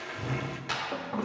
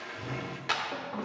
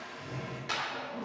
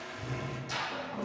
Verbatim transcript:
(no speech)